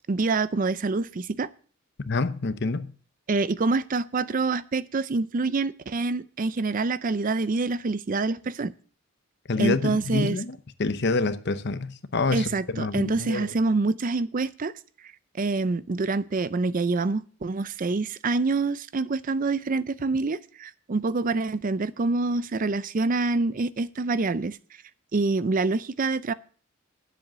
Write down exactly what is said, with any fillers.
vida como de salud física, Ajá, entiendo. eh, y cómo estos cuatro aspectos influyen en, en general la calidad de vida y la felicidad de las personas. Calidad de vida Entonces, y felicidad de las personas. Oh, es un exacto, tema entonces muy... hacemos muchas encuestas eh, durante, bueno, ya llevamos como seis años encuestando a diferentes familias, un poco para entender cómo se relacionan eh, estas variables. Y la lógica de trabajo